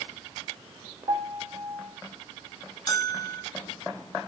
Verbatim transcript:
(no speech)